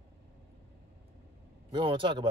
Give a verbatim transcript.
We don't want to talk about